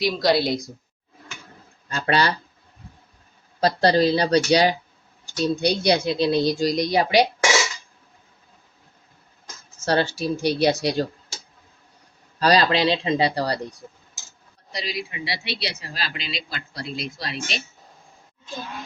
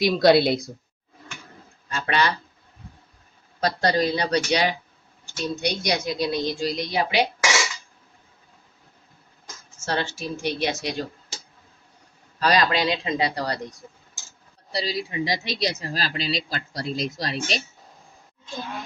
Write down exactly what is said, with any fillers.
Steam કરી લઈશું. આપણા પત્તરવેલીના ભજીયા સ્ટીમ થઈ ગયા છે કે નહીં એ જોઈ લઈએ આપણે. સરસ સ્ટીમ થઈ ગયા છે. જો હવે આપણે એને ઠંડા થવા દઈશું. પત્તરવેલી ઠંડા થઈ ગયા છે. હવે આપણે એને કટ કરી લઈશું આ રીતે.